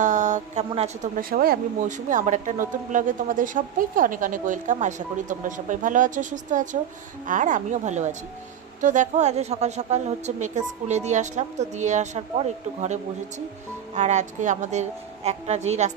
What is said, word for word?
কেমন আছো তোমরা সবাই? আমি মৌসুমি, আমার একটা নতুন ব্লগে তোমাদের সবাইকে অনেক অনেক ওয়েলকাম। আশা করি তোমরা সবাই ভালো আছো, সুস্থ আছো, আর আমিও ভালো আছি। তো দেখো, আজ সকাল সকাল হচ্ছে মেয়েকে স্কুলে দিয়ে আসলাম। তো দিয়ে আসার পর একটু ঘরে বসেছি। আর আজকে আমাদের একটা যেই রাস্তা